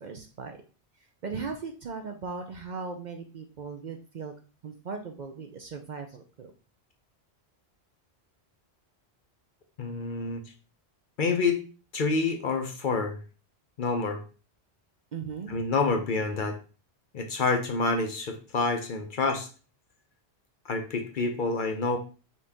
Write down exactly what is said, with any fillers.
first bite. But have you thought about how many people you'd feel comfortable with a survival group? Mm, maybe three or four. No more. Mm-hmm. I mean, no more beyond that. It's hard to manage supplies and trust. I pick people I know,